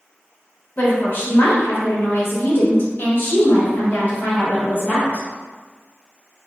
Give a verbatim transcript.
But of course she might have heard a noise and you didn't, and she might have come down to find out what it was about.